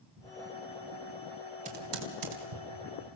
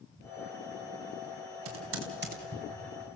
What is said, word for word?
(no speech)